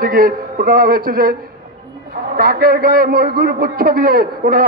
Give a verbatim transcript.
ওনারা বেঁচেছে কাকের গায়ে ময়ূর পুচ্ছ দিয়ে ওনারা